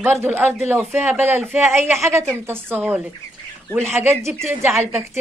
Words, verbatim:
برضو الارض لو فيها بلل فيها اي حاجه تمتصها لك، والحاجات دي بتقضي على البكتيريا.